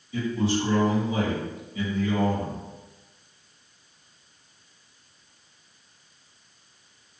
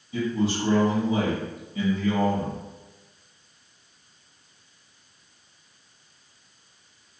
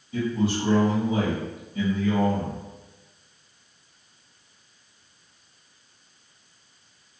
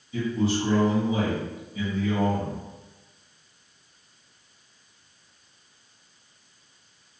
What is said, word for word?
It was growing late in the autumn.